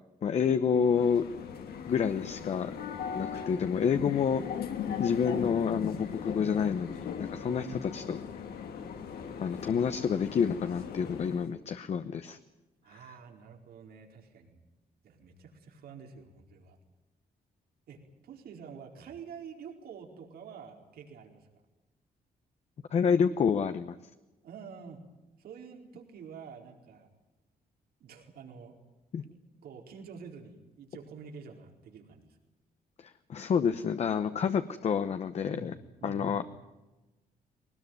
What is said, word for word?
まあ、英語ぐらいしかなくて、でも英語も自分のあの母国語じゃないので、なんかそんな人たちとあの友達とかできるのかなっていうのが今めっちゃ不安です。ああ、なるほどね。確かに。いや、めちゃくちゃ不安ですよ、これは。え、トッシーさんは海外旅行とかは経験ありますか？海外旅行はあります。うん、そういう時は、なんか、どあの、こう、緊張せずに一応コミュニケーションができる感じですか？そうですね。だからあの家族となので、あの